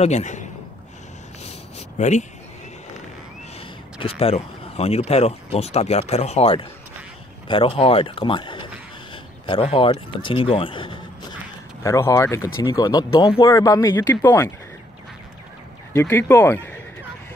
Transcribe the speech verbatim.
Again. Ready? Just pedal. I want you to pedal. Don't stop. You gotta pedal hard. Pedal hard. Come on. Pedal hard and continue going. Pedal hard and continue going. Don't, don't worry about me. You keep going. You keep going.